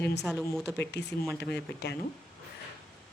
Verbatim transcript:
నిమిషాలు మూత పెట్టి సిమ్ మంట మీద పెట్టాను.